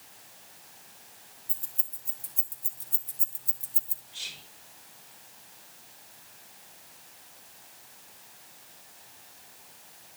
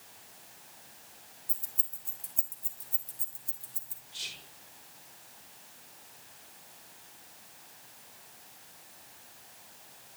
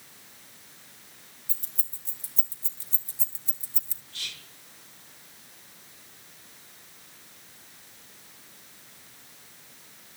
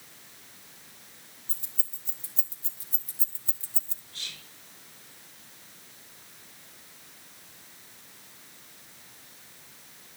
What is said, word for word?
G.